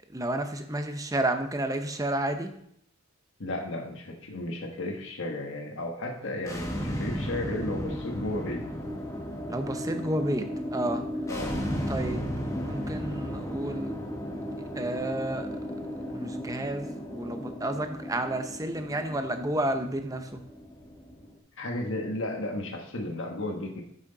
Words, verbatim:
لو انا في ماشي في الشارع ممكن الاقيه في الشارع عادي؟ لا لا، مش هتش... مش هتلاقيه في الشارع يعني، او حتى يعني مش هتلاقيه في الشارع غير لو بصيت جوه بيت. لو بصيت جوه بيت اه. اه. طيب ممكن نقول آه مش جهاز، ولو بص- قصدك على السلم يعني ولا جوه البيت نفسه؟ حاجه زي، لا لا مش على السلم، لا جوه البيت.